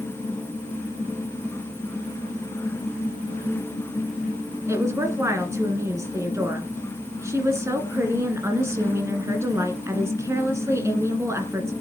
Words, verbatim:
It was worthwhile to amuse Theodora. She was so pretty and unassuming in her delight at his carelessly amiable efforts